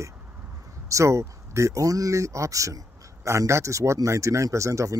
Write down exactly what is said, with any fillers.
So the only option, and that is what ninety-nine percent of